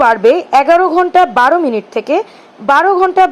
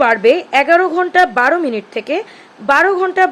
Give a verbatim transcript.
বাড়বে এগারো ঘন্টা বারো মিনিট থেকে বারো ঘন্টা